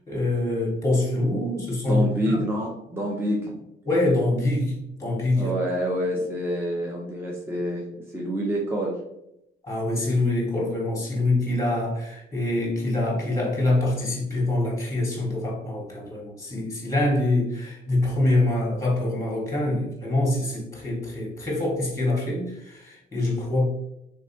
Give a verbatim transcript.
euh, Posio, ce sont Dans Big, non? Dans Big. ouais, dans Big, dans Big. Ouais, ouais, c'est, on dirait c'est, c'est Louis l'école. Ah oui, c'est lui l'école, vraiment. C'est lui qui l'a et qui l'a qui l'a qui l'a participé dans la création de rap marocain, vraiment. C'est c'est l'un des, des premiers ma- rappeurs marocains. Et vraiment, c'est c'est très, très, très fort ce qu'il a fait. Et je crois